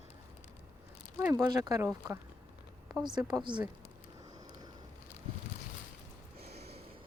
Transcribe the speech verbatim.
Ой, Боже, коровка. Повзи, повзи.